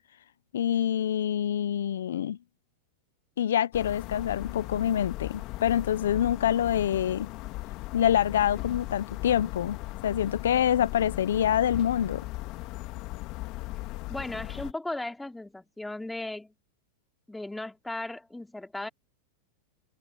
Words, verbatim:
y, y ya quiero descansar un poco mi mente, pero entonces nunca lo he, le he alargado como tanto tiempo, o sea, siento que desaparecería del mundo. Bueno, es que un poco da esa sensación de, de no estar insertado